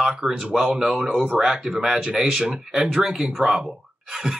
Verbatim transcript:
Cochran's well-known overactive imagination and drinking problem.